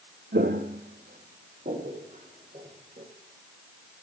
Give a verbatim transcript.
(no speech)